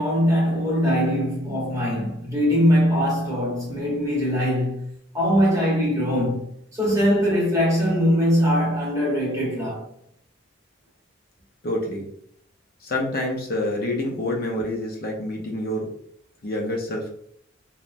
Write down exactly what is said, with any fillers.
Found an old diary of mine. Reading my past thoughts made me realize how much I be grown. So self-reflection moments are underrated love. Totally. Sometimes uh, reading old memories is like meeting your younger self